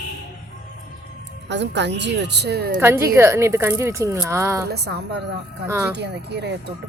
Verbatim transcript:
அதுவும் கஞ்சி வச்சு கஞ்சிக்கு நேற்று கஞ்சி வச்சிங்களா? இல்லை சாம்பார் தான். கஞ்சிக்கு அந்த கீரையை தொட்டு